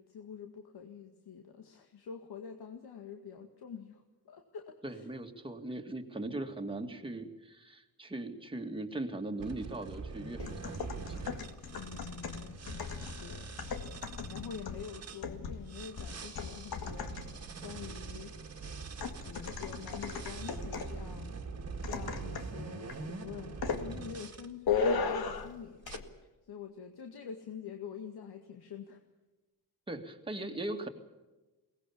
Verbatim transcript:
几乎是不可预计的，所以说活在当下还是比较重要。对，没有错，你你可能就是很难去去去用正常的伦理道德去约束它。然后也没有说，并没有展示出很多关于比如说男女关系这样这样一些评论，甚至没有深究心理，所以我觉得就这个情节给我印象还挺深的。对，但也也有可能。